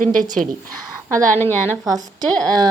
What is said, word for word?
ഇതിൻ്റെ ചെടി. അതാണ് ഞാൻ ഫസ്റ്റ്